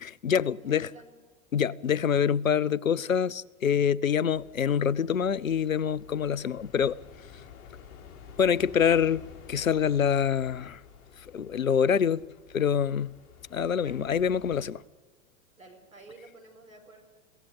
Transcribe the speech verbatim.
Ya, pues, dej- ya, déjame ver un par de cosas. Eh, te llamo en un ratito más y vemos cómo lo hacemos. Pero bueno, hay que esperar que salgan la- los horarios, pero ah, da lo mismo. Ahí vemos cómo lo hacemos. Dale, ahí lo ponemos de acuerdo.